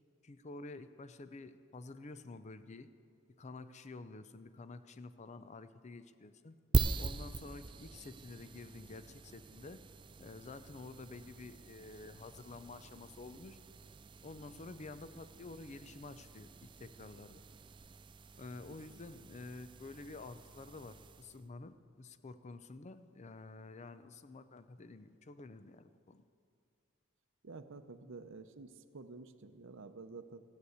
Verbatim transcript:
Çünkü oraya ilk başta bir hazırlıyorsun o bölgeyi. Bir kan akışı yolluyorsun. Bir kan akışını falan harekete geçiriyorsun. Ondan sonraki ilk setine de girdin, gerçek setinde. E, zaten orada belli bir e, hazırlanma aşaması olmuş. Ondan sonra bir anda pat diye oraya gelişime açılıyor ilk tekrarlarda. E, o yüzden e, böyle bir artıları da var ısınmanın spor konusunda. E, yani ısınmak kanka dediğim gibi çok önemli yani bu konu. Ya kanka bir de e, şimdi spor demişken yani abi ben zaten